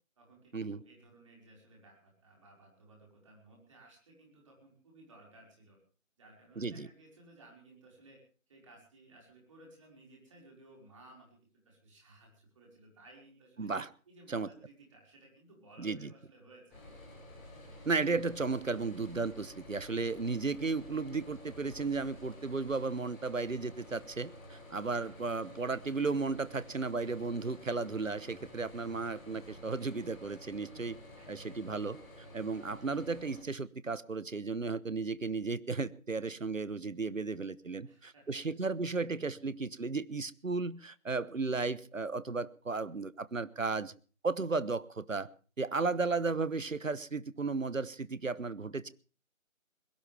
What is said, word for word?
তখন হু, কিন্তু হু। এই ধরনের যে আসলে ব্যাপারটা বা বাধ্যবাধকতার মধ্যে আসতে কিন্তু তখন খুবই দরকার ছিল। যার কারণে জি, জি। দেখা গিয়েছিল যে আমি কিন্তু আসলে সেই কাজটি আসলে করেছিলাম নিজ ইচ্ছায়। যদিও মা আমাকে কিছুটা আসলে সাহায্য করেছিল। তাই কিন্তু আসলে বাহ! এই যে ভোগাল চমৎকার। স্মৃতিটা সেটা কিন্তু বড় জি, জি, হয়েও জি। আসলে হয়েছে। না, এটা একটা চমৎকার এবং দুর্দান্ত স্মৃতি। আসলে নিজেকেই উপলব্ধি করতে পেরেছেন যে আমি পড়তে বসবো, আবার মনটা বাইরে যেতে চাচ্ছে। আবার প পড়ার টেবিলেও মনটা থাকছে না, বাইরে বন্ধু, খেলাধুলা। সেক্ষেত্রে আপনার মা আপনাকে সহযোগিতা করেছে। নিশ্চয়ই আ সেটি ভালো। এবং আপনারও তো একটা ইচ্ছাশক্তি কাজ করেছে। এজন্যই হয়তো নিজেকে নিজেই তে চেয়ারের সঙ্গে রুচি দিয়ে বেঁধে ফেলেছিলেন। তো শেখার বিষয়টা কি আসলে কি ছিল? এই যে স্কুল আ লাইফ আ অথবা ক আপনার কাজ অথবা দক্ষতা, এ আলাদা, আলাদাভাবে শেখার স্মৃতি, কোনো মজার স্মৃতি কি আপনার ঘটেছে?